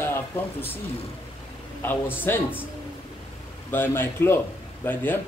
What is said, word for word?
I have come to see you. I was sent by my club, by the